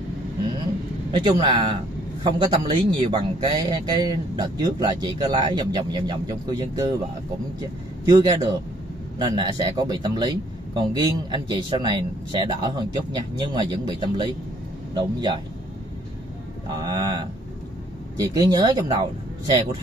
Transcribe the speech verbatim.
Ừ. Nói chung là không có tâm lý nhiều bằng cái cái đợt trước là chị có lái vòng vòng vòng vòng trong khu dân cư và cũng chưa ra được, nên là sẽ có bị tâm lý. Còn riêng anh chị sau này sẽ đỡ hơn chút nha, nhưng mà vẫn bị tâm lý. Đúng rồi đó, chị cứ nhớ trong đầu xe của